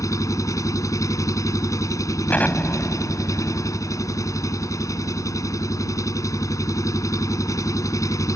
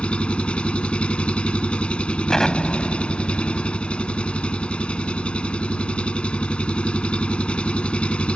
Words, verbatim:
(no speech)